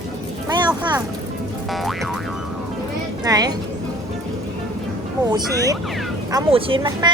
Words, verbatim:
ไม่เอาค่ะไหนหมูชีสเอาหมูชีสไหมแม่